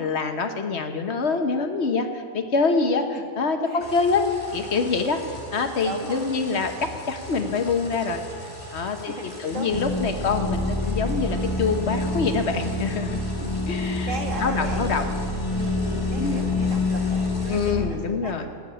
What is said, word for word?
là nó sẽ nhào vô nó "Ơi, mẹ bấm gì vậy? Mẹ chơi gì vậy? Ờ, cho con chơi với!" Kiểu kiểu vậy đó. Đó, thì đương nhiên là chắc chắn mình phải buông ra rồi. Đó, thì thì tự nhiên lúc này con mình nó sẽ giống như là cái chuông báo vậy đó bạn. Cái, Báo động, báo động. Ừm, cái hiểu cái động lực Ừm, đúng rồi.